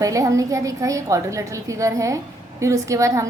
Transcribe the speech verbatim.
पहले हमने क्या देखा, ये क्वाड्रिलेटरल फिगर है, फिर उसके बाद हम